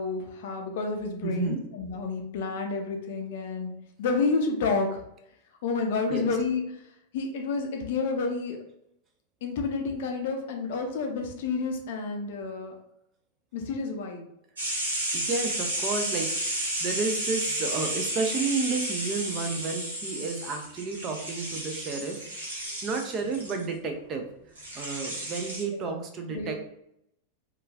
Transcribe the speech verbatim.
how because of his brains Mhm. and how he planned everything and the way he used to talk. Oh my god, it was Yes. very he it was it gave a very intimidating kind of and also a mysterious and uh, mysterious vibe. Yes, of course. Like there is this, uh, especially in the season one, when he is actually talking to the sheriff, not sheriff but detective. Uh, when he talks to Okay. detective